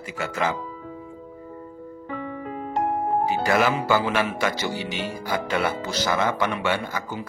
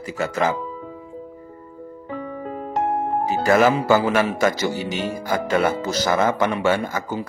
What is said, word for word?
tiga gram. Di dalam bangunan tajuk ini adalah pusara Panembahan Agung